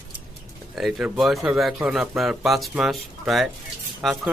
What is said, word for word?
এটার বয়স হবে এখন আপনার পাঁচ মাস প্রায় পাঁচ মাস